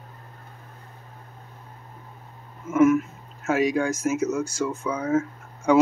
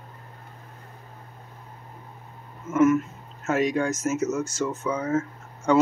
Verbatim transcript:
Um, how do you guys think it looks so far?